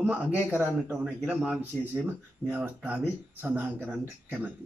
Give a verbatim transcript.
මම අගය කරන්නට ඕන කියලා මා විශේෂයෙන්ම මේ අවස්ථාවේ සඳහන් කරන්න කැමැතියි.